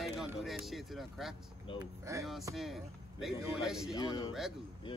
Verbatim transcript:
They ain't gonna do that shit to them crackers. No. You know what I'm saying? They doing that shit on the regular.